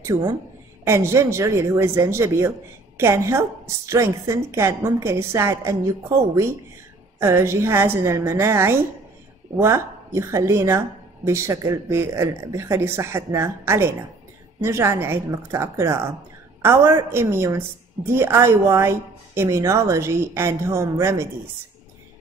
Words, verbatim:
توم and ginger اللي هو الزنجبيل can help strengthen كان ممكن يساعد أن يقوي جهازنا المناعي ويخلينا بشكل بيخلي صحتنا علينا. نرجع نعيد مقطع قراءة. Our immune دي آي واي immunology and home remedies.